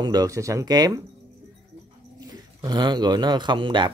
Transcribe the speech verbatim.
không được, sinh sản kém. À, rồi nó không đạp